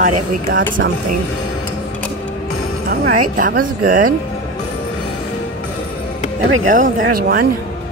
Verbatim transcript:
Got it, we got something. All right, that was good. There we go, there's one.